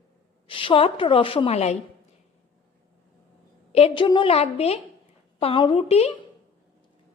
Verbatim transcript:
Soft rasmalai. এর জন্য লাগবে পাউরুটি,